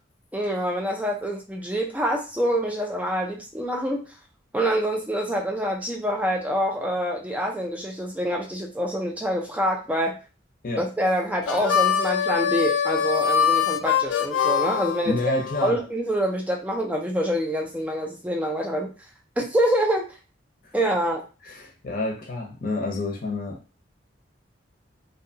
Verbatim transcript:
Ja, wenn das halt ins Budget passt, so, würde ich das am allerliebsten machen. Und ansonsten ist halt Alternative halt auch äh, die Asien-Geschichte. Deswegen habe ich dich jetzt auch so im Detail gefragt, weil Ja. das wäre dann halt auch sonst mein Plan B. Also im Sinne von Budget und so, ne? Also wenn jetzt Ja, Geld eine Rolle klar. spielen würde, dann würde ich das machen, dann würde ich wahrscheinlich den ganzen, mein ganzes Leben lang weiterrennen. Ja. Ja, klar. Ne? Also ich meine,